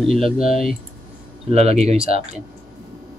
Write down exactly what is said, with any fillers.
ilagay. So, lalagay ko yung sa akin.